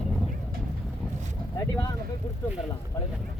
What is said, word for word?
வாங்க போய் குடிச்சிட்டு வந்துடலாம்.